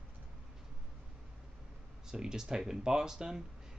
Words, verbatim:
So you just type in Boston,